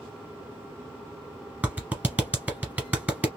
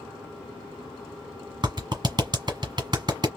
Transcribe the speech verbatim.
(no speech)